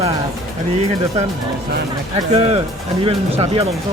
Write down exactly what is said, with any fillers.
อันนี้เฮนเดอร์สันแอคเกอร์อันนี้เป็นชาบี้อลองโซ